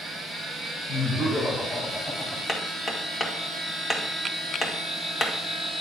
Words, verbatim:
(no speech)